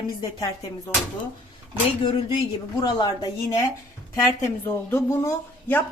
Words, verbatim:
de tertemiz oldu. Ve görüldüğü gibi buralarda yine tertemiz oldu. Bunu yap